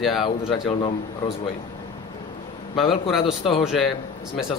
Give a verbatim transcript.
a udržateľnom rozvoji. Mám veľkú radosť z toho, že sme sa